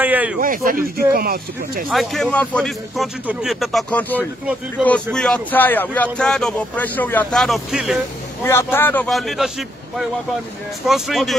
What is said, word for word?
Why exactly did you come out to protest? I came out for this country to be a better country because we are tired. We are tired of oppression. We are tired of killing. We are tired of our leadership sponsoring the